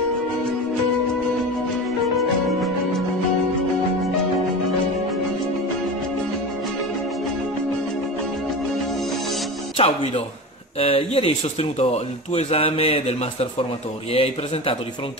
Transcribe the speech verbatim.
Ciao Guido, eh, ieri hai sostenuto il tuo esame del Master Formatori e hai presentato di fronte